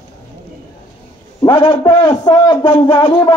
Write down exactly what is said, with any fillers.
मगर दोस्तों जंजाली